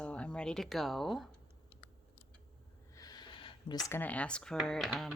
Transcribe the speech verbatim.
So I'm ready to go. I'm just going to ask for um,